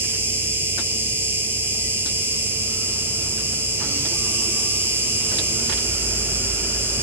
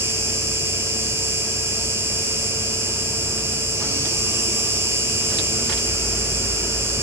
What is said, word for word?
(no speech)